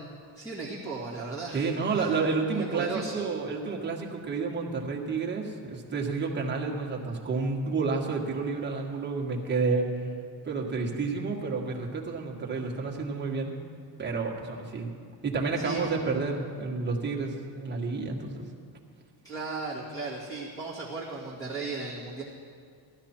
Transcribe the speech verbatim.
Sí, un equipo, la verdad. Sí, no, la, la, el, último clásico, el último clásico que vi de Monterrey Tigres, este Sergio Canales nos atascó un golazo de tiro libre al ángulo, me quedé, pero tristísimo, pero mis respetos a Monterrey, lo están haciendo muy bien, pero pues aún así. Y también acabamos sí. de perder en los Tigres en la liguilla, entonces. Claro, claro, sí, vamos a jugar con Monterrey en el Mundial.